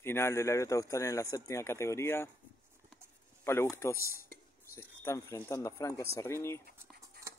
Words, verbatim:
Final de la biota Austral en la séptima categoría. Palo Bustos se está enfrentando a Franco Serrini.